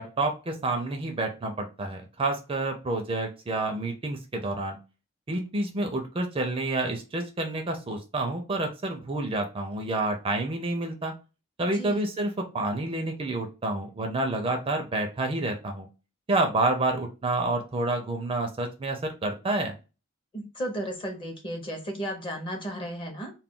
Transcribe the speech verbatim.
Laptop के सामने ही बैठना पड़ता है, खासकर प्रोजेक्ट्स या मीटिंग्स के दौरान। बीच-बीच में उठकर चलने या स्ट्रेच करने का सोचता हूँ, पर अक्सर भूल जाता हूँ या टाइम ही नहीं मिलता। कभी-कभी जी। सिर्फ पानी लेने के लिए उठता हूँ, वरना लगातार बैठा ही रहता हूँ। क्या बार-बार उठना और थोड़ा घूमना सच में असर करता है? तो दरअसल देखिए, जैसे कि आप जानना चाह रहे हैं ना,